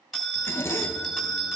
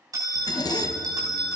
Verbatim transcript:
(no speech)